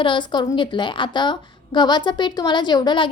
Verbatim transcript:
रस करून घेतला आहे. आता गव्हाचं पीठ तुम्हाला जेवढं लागेल